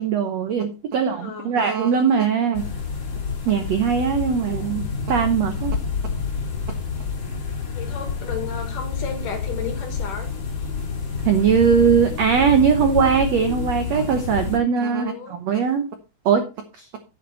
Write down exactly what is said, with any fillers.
đồ cái cái lộn Ờ, rạc ờ. lắm mà. Nhạc thì hay á nhưng mà fan mệt á. Vậy thôi, đừng ờ, không xem rạp thì mình đi concert. Hình như à hình như hôm qua kìa, hôm qua cái concert bên ờ, Hà Nội á. Ủa